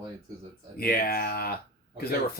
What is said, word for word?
play because it's. I yeah, because okay. they were